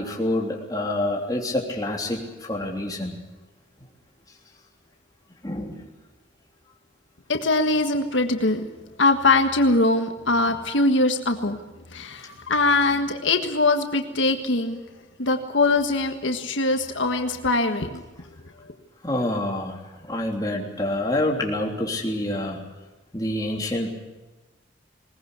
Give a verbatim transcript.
Food, uh, it's a classic for a reason. Italy is incredible. I went to Rome a few years ago and it was breathtaking. The Colosseum is just awe inspiring. Oh, I bet uh, I would love to see uh, the ancient